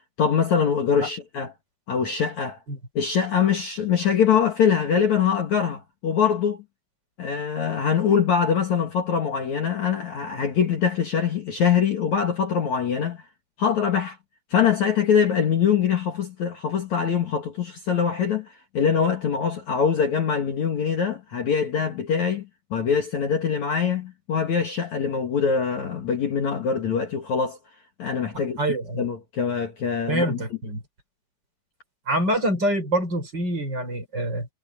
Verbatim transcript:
طب مثلًا وإيجار الشقة أو الشقة، إمم. الشقة مش مش هاجيبها وأقفلها، غالبًا هأجّرها، وبرضه آآ هنقول بعد مثلًا فترة معيّنة أنا ه هتجيب لي دخل شرهي شهري، وبعد فترة معيّنة هاقدر أبيعها، فأنا ساعتها كده يبقى المليون جنيه حافظت حافظت عليهم ما حطيتوش في سلة واحدة، اللي أنا وقت ما عوز أعوز أجمّع المليون جنيه ده، هابيع الدهب بتاعي، وهابيع السندات اللي معايا، وهابيع الشقة اللي موجودة باجيب منها إيجار دلوقتي وخلاص، أنا أ محتاج أيوه، الفلوس أيوه. كم ك ك فهمتك، فهمتك. عامةً طيب برضه في يعني آآ